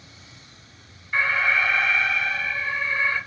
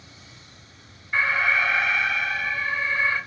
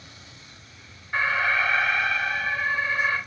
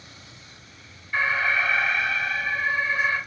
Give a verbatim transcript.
(no speech)